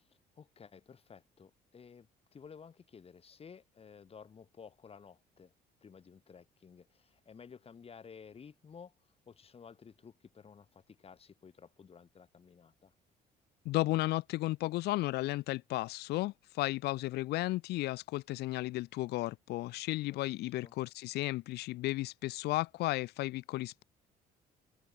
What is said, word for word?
Okay, perfetto. E ti volevo anche chiedere, se, ehm, dormo poco la notte prima di un trekking, è meglio cambiare ritmo o ci sono altri trucchi per non affaticarsi poi troppo durante la camminata? Dopo una notte con poco sonno rallenta il passo, fai pause frequenti e ascolta i segnali del tuo corpo. Scegli poi i Capisco. percorsi semplici, bevi spesso acqua e fai piccoli